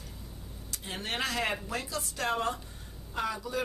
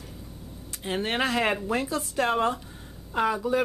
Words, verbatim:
And then I had Wink of Stella uh, glitter